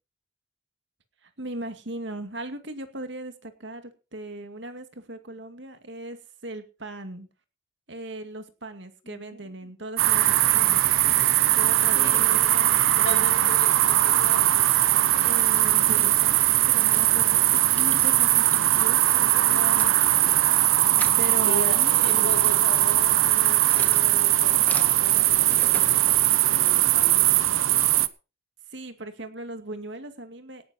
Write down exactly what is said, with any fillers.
Me imagino. Algo que yo podría destacar de una vez que fui a Colombia es el pan, eh, los panes que venden en todas las esquinas. Yo otro día iba en Boyacá, pero no me acuerdo, chiquitos, así chiquitos, parecen panes. Pero Sí, en Bogotá hay una región que es la capital, que venden muchos panes. sí, por ejemplo, los buñuelos a mí me